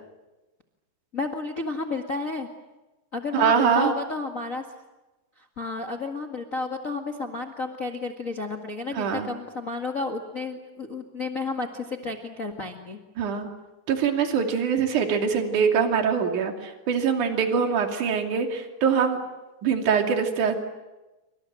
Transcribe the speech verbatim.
मैं बोल रही थी वहां मिलता है। अगर वहां हाँ मिलता होगा हाँ तो हमारा, हाँ अगर वहां मिलता होगा तो हमें सामान कम कैरी करके ले जाना पड़ेगा ना, जितना कम हाँ सामान होगा उतने उतने में हम अच्छे से ट्रैकिंग कर पाएंगे। हाँ। तो फिर मैं सोच रही थी जैसे सैटरडे संडे का हमारा हो गया, फिर जैसे मंडे को हम वापसी आएंगे तो हम भीमताल के रास्ते